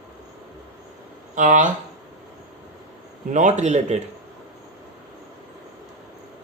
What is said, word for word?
are not related.